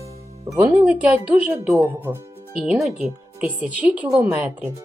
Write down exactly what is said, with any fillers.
Вони летять дуже довго, іноді тисячі кілометрів.